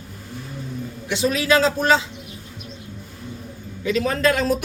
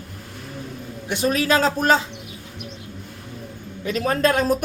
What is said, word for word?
Gasolina nga pula. Kaya di mo andar ang motor.